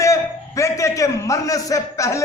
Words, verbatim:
बेटे के मरने से पहले